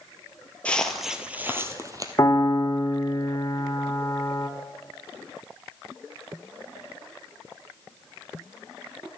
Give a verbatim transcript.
(no speech)